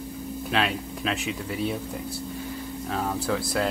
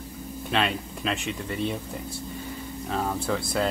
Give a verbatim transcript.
Can I can I shoot the video? Thanks. Um, so it says